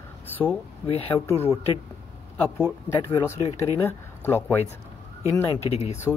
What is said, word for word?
So we have to rotate upward that velocity vector in a clockwise in ninety degrees. So